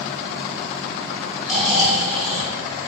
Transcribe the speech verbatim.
(no speech)